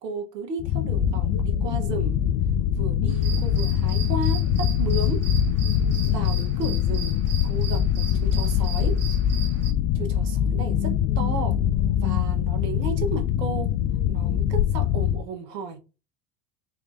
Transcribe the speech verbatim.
Cô cứ đi theo đường vòng đi qua rừng. Vừa đi cô vừa hái hoa, bắt bướm. Vào đến cửa rừng, cô gặp một chú chó sói. Chú chó sói này rất to và nó đến ngay trước mặt cô. Nó mới cất giọng ồm ồm hỏi: